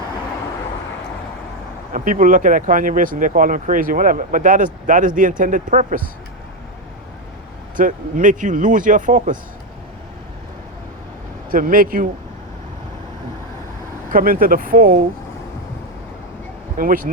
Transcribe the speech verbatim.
And people look at Kanye West and they call him crazy and whatever. But that is that is the intended purpose. To make you lose your focus. To make you come into the fold in which